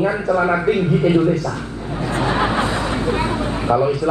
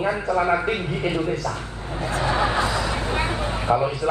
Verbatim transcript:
Celana tinggi Indonesia. Kalau istilah